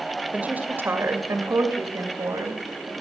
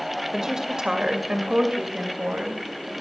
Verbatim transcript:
Richard retired and poetry came forward.